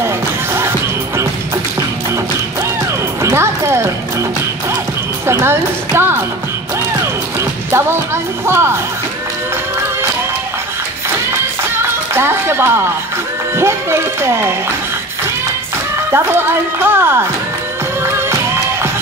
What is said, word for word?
Not go. Simone stop. Double unclock. Basketball. Hip bases. Double unclock.